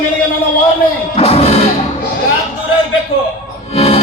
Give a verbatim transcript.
ನನ್ನ ವಾರ್ನಿಂಗ್. ಯಾಕೆ ದೂರ ಇರಬೇಕು?